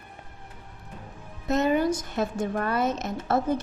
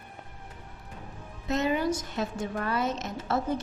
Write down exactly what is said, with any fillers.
Parents have the right and obligation